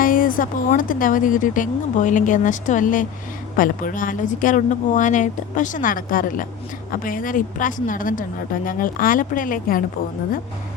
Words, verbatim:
അപ്പോൾ ഓണത്തിൻ്റെ അവധി കിട്ടിയിട്ട് എങ്ങും പോയില്ലെങ്കിൽ അത് നഷ്ടമല്ലേ? പലപ്പോഴും ആലോചിക്കാറുണ്ട് പോകാനായിട്ട്, പക്ഷെ നടക്കാറില്ല. അപ്പോൾ ഏതായാലും ഇപ്രാവശ്യം നടന്നിട്ടുണ്ട് കേട്ടോ. ഞങ്ങൾ ആലപ്പുഴയിലേക്കാണ് പോകുന്നത്.